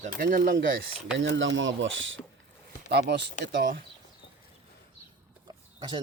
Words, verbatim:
Ganyan lang guys, ganyan lang mga boss. Tapos ito, kasi